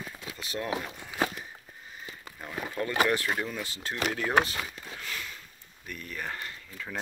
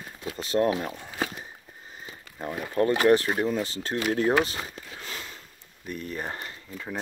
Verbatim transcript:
with a sawmill. Now I apologize for doing this in two videos. The uh, internet